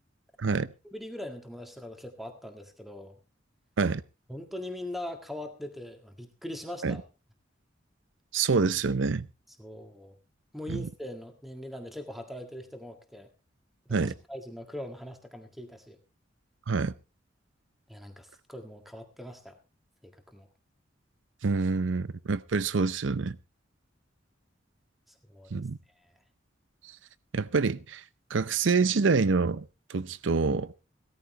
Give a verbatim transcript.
はい。ぶりぐらいの友達とかと結構あったんですけど、はい。本当にみんな変わってて、まあびっくりしましはい。た。そうですよね。そう。もう院うん。生の年齢なんで結構働いてる人も多くて、やっぱ社はい。会人の苦労の話とかも聞いたし、はい。いや、なんかすっごいもう変わってました。性格も。うーん。やっぱりそうですよね。そうですうん。ね。やっぱり学生時代の時と、